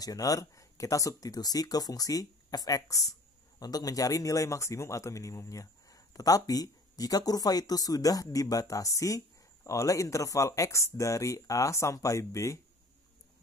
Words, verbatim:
kita substitusi ke fungsi f(x) untuk mencari nilai maksimum atau minimumnya. Tetapi, jika kurva itu sudah dibatasi oleh interval x dari A sampai B,